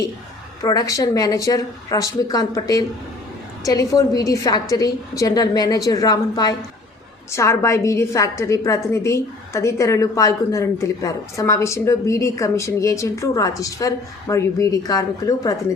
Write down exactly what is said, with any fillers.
Production Manager Rashmikant Patel, Telephone B D Factory General Manager Raman Bhai, చార్బాయ్ beedi factory ప్రతినిధి తదితరులు పాల్గొన్నారని తెలిపారు. సమావేశంలో beedi commission ఏజెంట్లు రాజేశ్వర్ మరియు బీడీ కార్మికులు ప్రతినిధులు